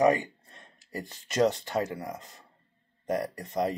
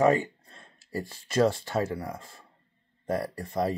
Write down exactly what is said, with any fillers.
tight. It's just tight enough that if I